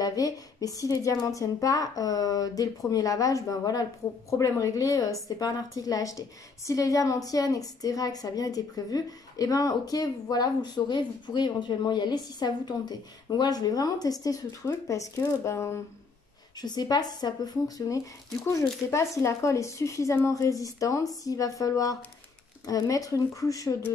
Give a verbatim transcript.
laver. Mais si les diamants tiennent pas, euh, dès le premier lavage, ben voilà, le pro problème réglé, euh, c'était pas un article à acheter. Si les diamants tiennent, et cetera, que ça a bien été prévu, et ben ok, voilà, vous le saurez, vous pourrez éventuellement y aller si ça vous tentait. Donc voilà, je voulais vraiment tester ce truc parce que, ben... je sais pas si ça peut fonctionner. Du coup, je sais pas si la colle est suffisamment résistante, s'il va falloir euh, mettre une couche de